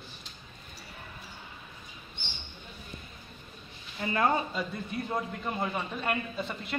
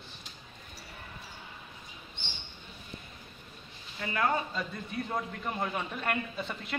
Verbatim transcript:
And now uh, this, these rods become horizontal, and uh, sufficient